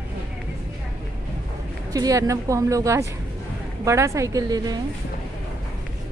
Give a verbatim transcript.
चलिए अर्नब को हम लोग आज बड़ा साइकिल ले रहे हैं।